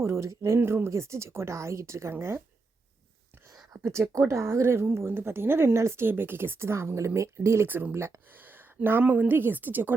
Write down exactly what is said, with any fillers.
ஒரு ஒரு ரெண்டு ரூம் கெஸ்ட்டு செக் அவுட் ஆகிட்டு இருக்காங்க. அப்போ செக் அவுட் ஆகிற ரூம் வந்து பார்த்திங்கன்னா ரெண்டு நாள் ஸ்டே பேக்கு கெஸ்ட்டு தான் அவங்களுமே டீலக்ஸ் ரூமில். நாம் வந்து கெஸ்ட்டு செக் அவுட்